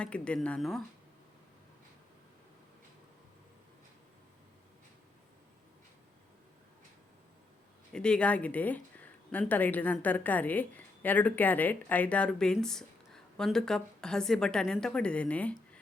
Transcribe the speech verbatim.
ಹಾಕಿದ್ದೇನೆ ನಾನು. ಇದೀಗ ಆಗಿದೆ. ನಂತರ ಇಲ್ಲಿ ನಾನು ತರಕಾರಿ ಎರಡು ಕ್ಯಾರೆಟ್, ಐದಾರು ಬೀನ್ಸ್, ಒಂದು ಕಪ್ ಹಸಿ ಬಟಾಣಿ ಅಂತ ತಗೊಂಡಿದ್ದೇನೆ.